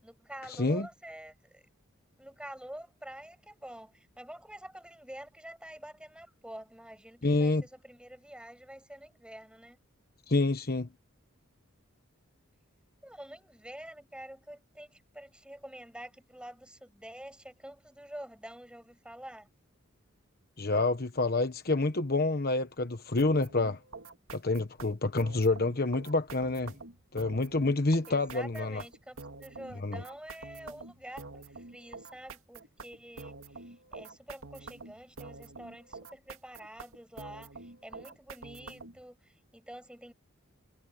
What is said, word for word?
No calor, Sim. você... no calor, praia que é bom. Mas vamos começar pelo inverno que já tá aí batendo na porta. Imagino que deve ser Sim, sua primeira viagem, vai ser no inverno, né? sim, sim. Não, no inverno, cara, o que eu tenho para te recomendar aqui pro lado do Sudeste é Campos do Jordão, já ouviu falar? Já ouvi falar e diz que é muito bom na época do frio, né? Pra estar tá indo para Campos do Jordão, que é muito bacana, né? Então, é muito, muito visitado lá no, na, na- Exatamente, Campos do na- no- Jordão é o lugar pro frio, sabe? Porque é super aconchegante, tem uns restaurantes super preparados lá, é muito bonito. Então, assim, tem